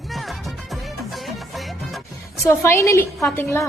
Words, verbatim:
so finally பாத்தீங்களா,